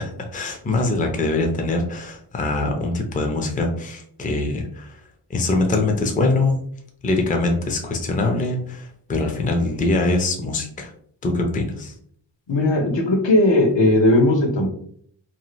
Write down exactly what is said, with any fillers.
más de la que debería tener a un tipo de música que instrumentalmente es bueno, líricamente es cuestionable, pero al final del día es música. ¿Tú qué opinas? Mira, yo creo que eh, debemos de tomar